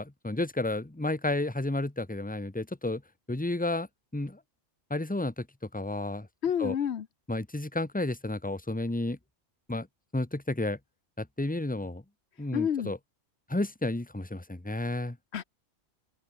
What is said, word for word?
よじから毎回始まるってわけでもないので、ちょっと余裕が、うん、ありそうな時とかは、ちうょっと、んうん。ま、いちじかんくらいでしたら、なんか遅めに、ま、その時だけやってみるのも、うん、ちょっうん。と試してはいいかもしれませんね。あ、